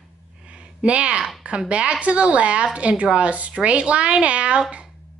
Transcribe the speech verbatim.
Now, come back to the left and draw a straight line out